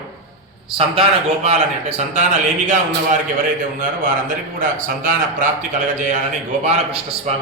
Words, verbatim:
సంతాన గోపాలని అంటే సంతానలేమిగా ఉన్నవారికి ఎవరైతే ఉన్నారో వారందరికీ కూడా సంతాన ప్రాప్తి కలగజేయాలని గోపాలకృష్ణ స్వామి